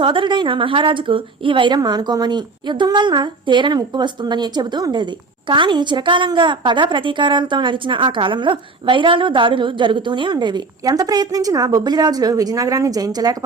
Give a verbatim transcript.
సోదరుడైన మహారాజుకు ఈ వైరం మానుకోమని, యుద్ధం వలన తీరని ముప్పు వస్తుందని చెబుతూ ఉండేది. కానీ చిరకాలంగా పగ ప్రతీకారాలతో నడిచిన ఆ కాలంలో వైరాలు దాడులు జరుగుతూనే ఉండేవి. ఎంత ప్రయత్నించినా బొబ్బిలి రాజులు విజయనగరాన్ని జయించలేక